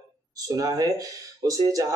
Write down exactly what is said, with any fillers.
सुना है, उसे जहां